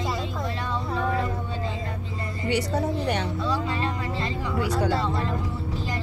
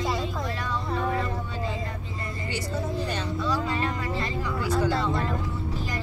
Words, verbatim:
Duit sekolah ni sayang? Duit sekolah.